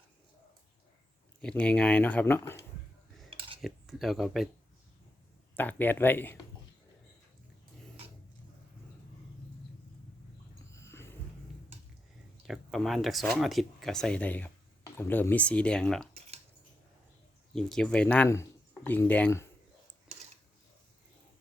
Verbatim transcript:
เฮ็ดง่ายๆเนาะครับเนาะเฮ็ดแล้วก็ไปตากแดดไว้จากประมาณจากสองอาทิตย์ก็ใส่ได้ครับเริ่มมีสีแดงแล้วยิ่งเก็บไว้นานยิ่งแดง